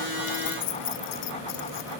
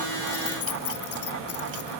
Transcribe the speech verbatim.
(no speech)